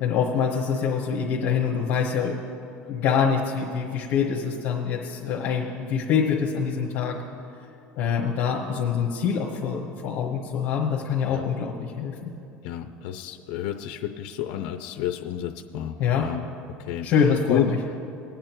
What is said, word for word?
Denn oftmals ist das ja auch so, ihr geht dahin und du weißt ja gar nichts, wie, wie, wie spät ist es dann jetzt, äh, wie spät wird es an diesem Tag. Äh, und da so, so ein Ziel auch vor, vor Augen zu haben, das kann ja auch unglaublich helfen. Ja, das hört sich wirklich so an, als wäre es umsetzbar. Ja, ja, okay. Schön, das freut mich.